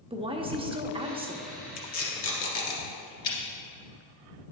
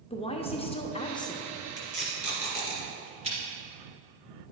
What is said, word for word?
Why is he still absent?